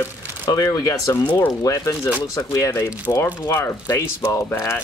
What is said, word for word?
Over here we got some more weapons. It looks like we have a barbed wire baseball bat.